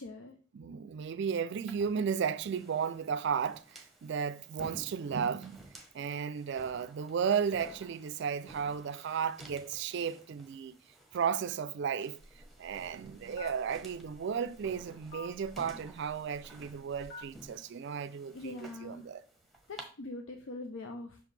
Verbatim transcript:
Maybe every human is actually born with a heart that wants to love, and uh, the world actually decides how the heart gets shaped in the process of life. And yeah, I mean, the world plays a major part in how actually the world treats us. You know, I do agree with you Yeah, on that. that's beautiful way of